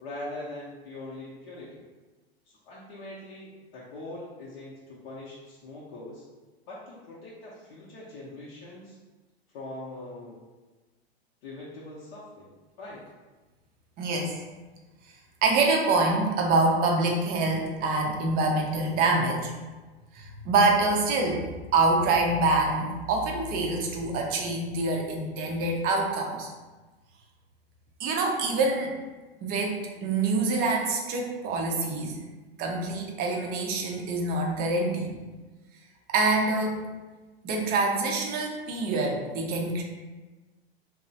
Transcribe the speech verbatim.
rather than purely punitive. So ultimately, the goal isn't to punish smokers, but to protect the future generations from uh, preventable suffering, right? Yes, I get a point about public health and environmental damage, but uh, still, outright ban often fails to achieve their intended outcomes. You know, even with New Zealand's strict policies, complete elimination is not guaranteed. And uh, the transitional period they can